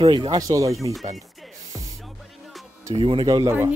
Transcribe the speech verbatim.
Three, I saw those knees bend. Do you want to go lower?